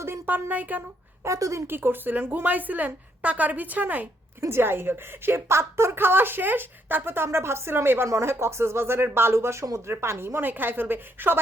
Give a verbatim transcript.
এতদিন পান নাই কেন? এতদিন কি করছিলেন? ঘুমাইছিলেন টাকার বিছানায়? যাই হোক, সে পাথর খাওয়া শেষ। তারপর তো আমরা ভাবছিলাম এবার মনে হয় কক্সবাজারের বালু বা সমুদ্রের পানি মনে হয় খাই ফেলবে সবাই।